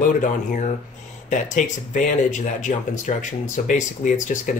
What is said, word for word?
loaded on here that takes advantage of that jump instruction. So basically it's just going